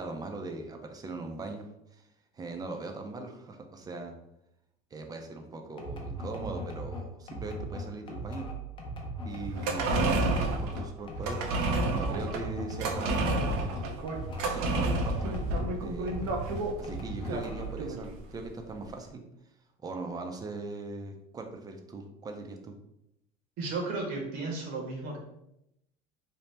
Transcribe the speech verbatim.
Lo malo de aparecer en un baño, eh, no lo veo tan malo. O sea, eh, puede ser un poco incómodo, pero simplemente puedes salir del baño y con tu superpoder. No creo que sea tan... No, sí, yo creo que iría por eso. Creo que esta está más fácil. O no, a no sé cuál prefieres tú, cuál dirías tú. Yo creo que pienso lo mismo